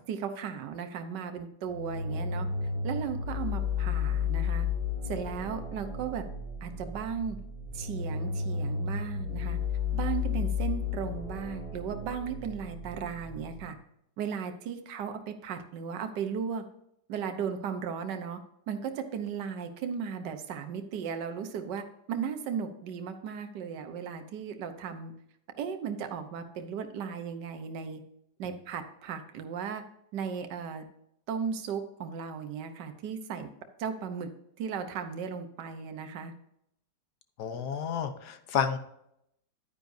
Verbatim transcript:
สีขาวๆนะคะมาเป็นตัวอย่างเงี้ยเนาะแล้วเราก็เอามาผ่านะคะเสร็จแล้วเราก็แบบอาจจะบ้างเฉียงเฉียงบ้างนะคะบ้างที่เป็นเส้นตรงบ้างหรือว่าบ้างที่เป็นลายตารางอย่างเงี้ยค่ะเวลาที่เขาเอาไปผัดหรือว่าเอาไปลวกเวลาโดนความร้อนอะเนาะมันก็จะเป็นลายขึ้นมาแบบสามมิติอะเรารู้สึกว่ามันน่าสนุกดีมากๆเลยอะเวลาที่เราทำว่าเอ๊ะมันจะออกมาเป็นลวดลายยังไงในในผัดผักหรือว่าในเอ่อต้มซุปของเราอย่างเงี้ยค่ะที่ใส่ปเจ้าปลาหมึกที่เราทำเนี่ยลงไปอะนะคะ อ๋อฟัง